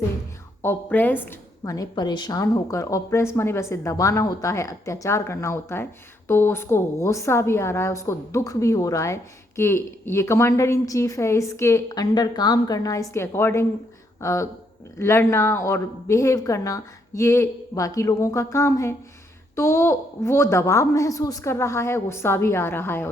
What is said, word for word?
Oppressed माने परेशान होकर, ऑप्रेस माने वैसे दबाना होता है, अत्याचार करना होता है, तो उसको गुस्सा भी आ रहा है, उसको दुख भी हो रहा है कि ये कमांडर इन चीफ है, इसके अंडर काम करना, इसके अकॉर्डिंग लड़ना और बिहेव करना ये बाकी लोगों का काम है। तो वो दबाव महसूस कर रहा है, गुस्सा भी आ रहा है।